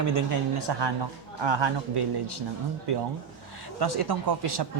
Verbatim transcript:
Kami doon kanina sa Hanok, uh, Hanok Village ng Unpyong. Tapos itong coffee shop